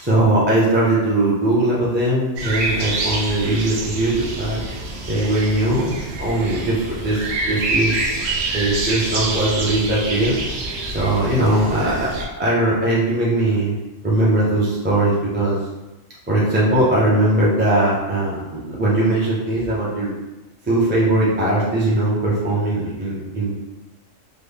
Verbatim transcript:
So I started to Google about them, and I found the videos on YouTube that they were new. Only the, this this is this this not was released that year. So you know, I, I, I and you make me remember those stories because, for example, I remember that um, when you mentioned this about your two favorite artists, you know, performing in in